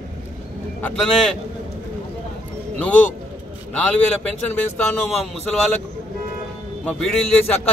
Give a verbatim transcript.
అట్లనే నువ్వు నాలుగు వేల పెన్షన్ పెంచుతా ఉన్నావు మా ముసలి వాళ్ళకు, మా బీడీలు చేసి అక్క